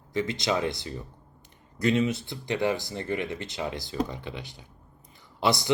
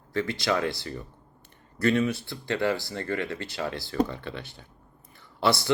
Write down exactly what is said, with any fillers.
ve bir çaresi yok. Günümüz tıp tedavisine göre de bir çaresi yok arkadaşlar. Aslında